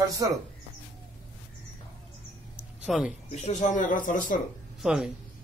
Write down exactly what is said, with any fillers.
తడుస్తారు స్వామి. విష్ణు స్వామి అక్కడ తడుస్తారు స్వామి.